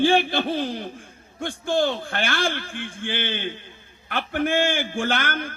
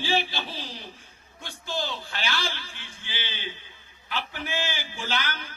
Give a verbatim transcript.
ये कहूं कुछ तो ख्याल कीजिए अपने गुलाम